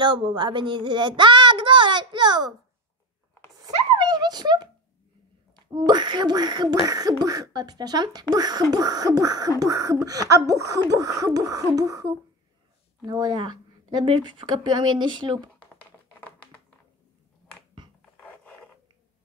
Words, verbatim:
Znovu máme nic hned. Tak, dole, znovu. Buch, buch, buch, buch. O, przepraszam. Buch, buch, buch, buch. A buch, buch, buch, buch. No ja. Dobrze, przegapiłam jeden ślub.